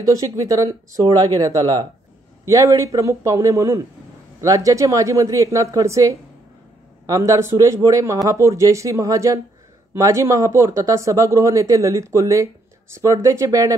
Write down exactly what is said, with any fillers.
पारितोषिक वितरण सोहळा घेण्यात आला। यावेळी प्रमुख पाहुणे म्हणून राज्याचे माजी मंत्री एकनाथ खडसे, आमदार सुरेश भोळे, महापौर जयश्री महाजन, माजी महापौर तथा सभागृह नेते ललित कोल्हे, स्पर्धेचे बँड